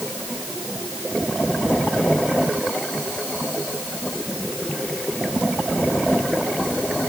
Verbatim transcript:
(no speech)